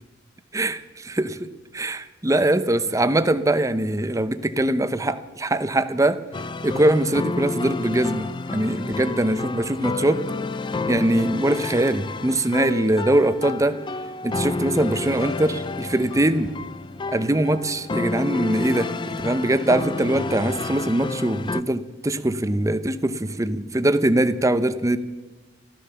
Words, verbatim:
لا يا اسطى، بس عامة بقى يعني لو جيت تتكلم بقى في الحق الحق الحق بقى، الكرة المصرية دي كلها تضرب بالجزمة يعني. بجد أنا أشوف بشوف ماتشات يعني ولا في خيالي. نص نهائي دوري الأبطال ده، أنت شفت مثلا برشلونة وإنتر الفرقتين قدموا ماتش يا جدعان، إيه ده يا جدعان بجد؟ عارف أنت اللي هو أنت عايز تخلص الماتش وتفضل تشكر في ال... تشكر في في, ال... في إدارة النادي بتاعه وإدارة النادي.